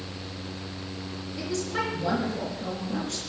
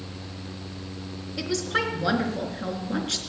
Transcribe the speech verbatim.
It was quite wonderful how much